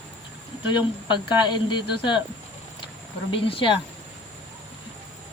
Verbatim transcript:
Ito yung pagkain dito sa probinsya.